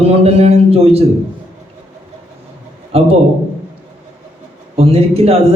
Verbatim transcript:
അതുകൊണ്ട് തന്നെയാണ് ചോദിച്ചത്. അപ്പോൾ ഒന്നിരിക്കലും അത്